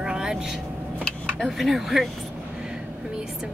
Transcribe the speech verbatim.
Garage opener works. I'm used to